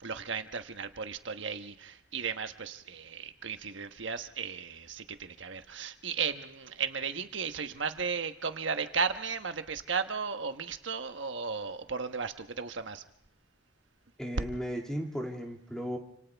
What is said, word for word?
lógicamente al final por historia y, y demás, pues eh, coincidencias eh, sí que tiene que haber. Y en, en Medellín, ¿qué sois? ¿Más de comida de carne, más de pescado o mixto? ¿O, o por dónde vas tú? ¿Qué te gusta más? En Medellín, por ejemplo,